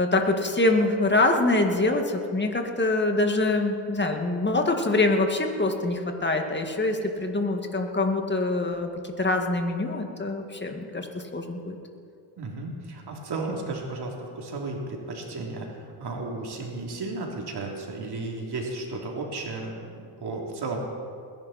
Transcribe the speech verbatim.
Так вот всем разное делать, вот мне как-то даже, не знаю, мало того, что времени вообще просто не хватает, а еще если придумывать ком кому-то какие-то разные меню, это вообще, мне кажется, сложно будет. Мгм. А в целом, скажи, пожалуйста, вкусовые предпочтения, а, у семьи сильно отличаются или есть что-то общее по в целом?